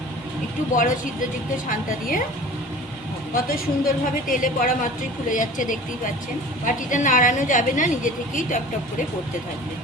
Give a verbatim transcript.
একটু বড় ছিদ্রযুক্ত ছানটা দিয়ে কত সুন্দরভাবে তেলে পড়া মাত্রই খুলে যাচ্ছে, দেখতেই পাচ্ছেন। বাটিটা নাড়ানো যাবে না, নিজে থেকেই টপ টপ করে পড়তে থাকবে।